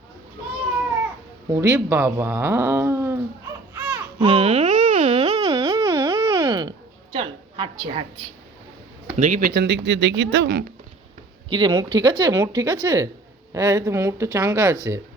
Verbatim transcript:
ওরে বাবা, চল হাঁটছি হাঁটছি দেখি পেছন দিক দিয়ে দেখি তো। কিরে মুখ ঠিক আছে? মুখ ঠিক আছে? হ্যাঁ, এই তো মুখ তো চাঙ্গা আছে।